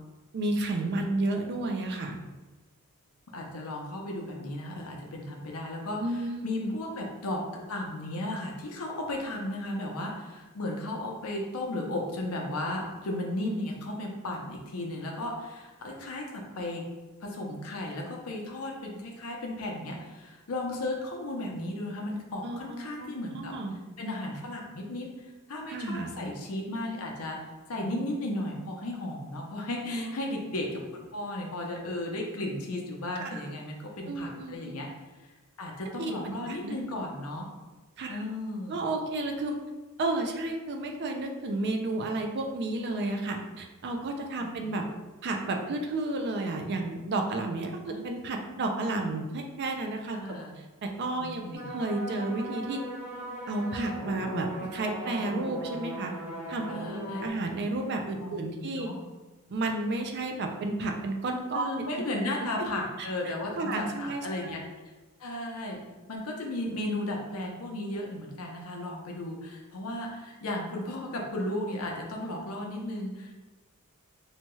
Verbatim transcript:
มีไขมันเยอะด้วยอะค่ะอาจจะลองเข้าไปดูแบบนี้นะคะเอออาจจะเป็นทำไปได้แล้วก็มีพวกแบบดอกกะหล่ำอย่างเงี้ยค่ะที่เขาเอาไปทำนะคะแบบว่าเหมือนเขาเอาไปต้มหรืออบจนแบบว่าจนมันนิ่มอย่างเงี้ยเขาไปปั่นอีกทีหนึ่งแล้วก็คล้ายๆกับไปผสมไข่แล้วก็ไปทอดเป็นคล้ายๆเป็นแผ่นเนี้ยลองเซิร์ชข้อมูลแบบนี้ดูนะคะมันออกอ๋ค่อนข้างที่เหมือนกับอเป็นอาหารฝรั่งนิดๆถ้าไม่ชอบค่ะใส่ชีสมากอาจจะใส่นิดๆหน่อยๆพอให้หอมเนาะพอให้อืให้มเด็กๆกับคุณพ่อเนี่ยพอจะเออได้กลิ่นชีสอยู่บ้างแต่ยังไงค่ะมันก็เป็นอืผักอะไรอย่างเงี้ยมอาจจะต้องก็ดีเหมือนกัน หลอกล่อนิดหนึ่งก่อนเนาะค่ะเออก็โอเคเลยคือเออใช่คือไม่เคยนึกถึงเมนูอะไรพวกนี้เลยอะค่ะเราก็จะทำเป็นแบบผัดแบบทื่อๆเลยอะอย่างดอกกะหล่ำเนี่ยก็คือเป็นผัดดอกกะหล่ำให้แค่นั้นน่ะค่ะแต่เออแต่ก็ยังไม่เคยเจอวิธีที่เอาผักมาแบบคล้ายๆแปรรูปใช่ไหมคะทำเอเป็นออาหารในรูปแบบอื่นๆที่เนาะ มันไม่ใช่แบบเป็นผักเป็นเออก้อนๆเป็นไม่เหมือนหน้าตาผักเออแต่ว่าทำค่ะจากผักอะไรใช่อย่างเงี้ยๆใช่มันก็จะมีเมนูดัดแปลงพวกนี้เยอะอยู่เหมือนกันนะคะลองไปดูเพราะว่าอย่างคุณพ่อกับคุณลูกเนี่ยอาจจะต้องหลอกล่อนิดหนึ่ง